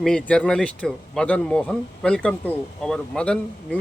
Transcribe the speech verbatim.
Me journalist Madan Mohan. Welcome to our Madan news.